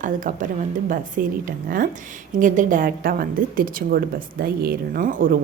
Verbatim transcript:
அதுக்கப்புறம் வந்து பஸ் ஏறிட்டேங்க. இங்கேருந்து டேரெக்டாக வந்து திருச்செங்கோடு பஸ் தான் ஏறணும். ஒரு